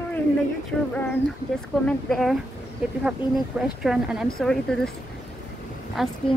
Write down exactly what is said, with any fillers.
in the YouTube, and just comment there if you have any question, and I'm sorry to this asking